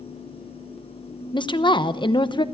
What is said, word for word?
Mister Ladd in Northrop